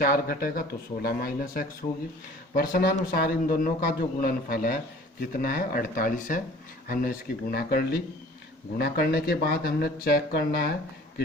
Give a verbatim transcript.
चार घटेगा तो सोलह माइनस एक्स होगी। प्रश्नानुसार इन दोनों का जो गुणनफल है कितना है, अड़तालीस है। हमने इसकी गुणा कर ली। गुणा करने के बाद हमने चेक करना है कि